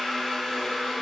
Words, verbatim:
(no speech)